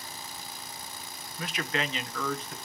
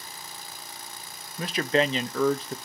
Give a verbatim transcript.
Mister Benyon urged the